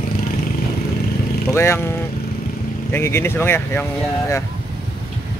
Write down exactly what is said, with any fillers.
Pokoknya yang yang higienis bang ya, yang ya, ya.